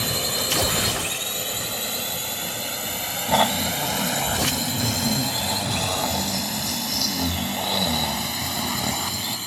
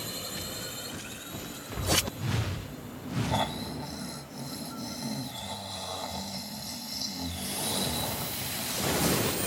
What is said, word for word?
(no speech)